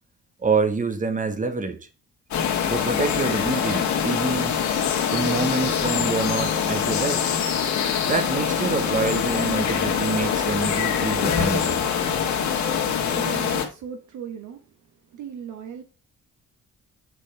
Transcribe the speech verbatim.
or use them as leverage. So protect your dignity even in moments when you are not at your best. That mixture of loyalty and multiplication makes community feel sustainable. That's so true, you know. The loyal